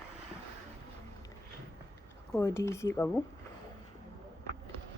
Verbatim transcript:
koodii isii qabu.